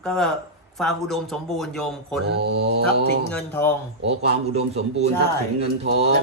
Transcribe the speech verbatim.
ก็ความอุดมสมบูรณ์โยมขนทรัพย์สินเงินทองโอ้ความอุดมสมบูรณ์ทรัพย์สินเงินทอง